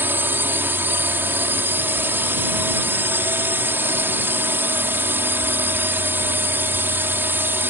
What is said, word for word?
(no speech)